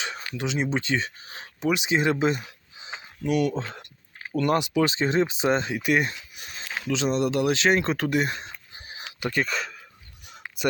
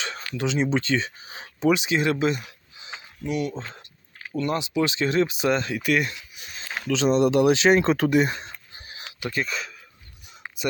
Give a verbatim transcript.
Должні бути і польські гриби. Ну, у нас польський гриб це йти дуже треба далеченько туди, так як це